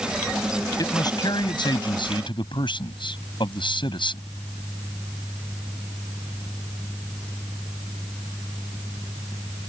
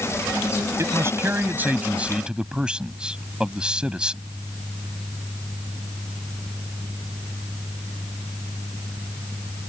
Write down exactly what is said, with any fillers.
It must carry its agency to the persons of the citizen.